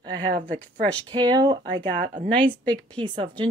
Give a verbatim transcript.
I have the fresh kale. I got a nice big piece of ginger